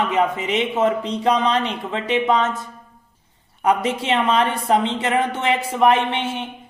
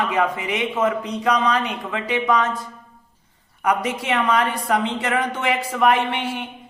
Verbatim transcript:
आ गया, फिर एक और p का मान एक बटे पांच। अब देखिए हमारे समीकरण तो एक्स वाई में है,